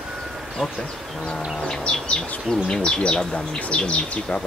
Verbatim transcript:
Okay. Uh, nashukuru Mungu pia labda amenisaidia nimefika hapa.